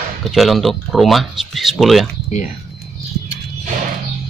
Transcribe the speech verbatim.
kecuali untuk rumah sepuluh ya. Iya.